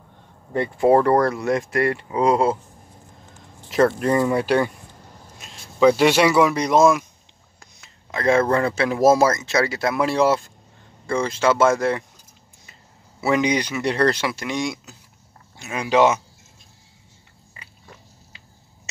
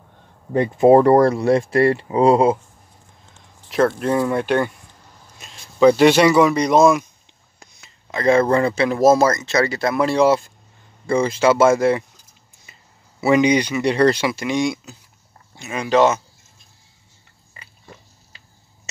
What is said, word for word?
Big four door lifted. Oh, truck dream right there. But this ain't gonna be long. I gotta run up into Walmart and try to get that money off. Go stop by the Wendy's and get her something to eat. And uh